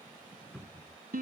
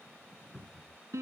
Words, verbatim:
(no speech)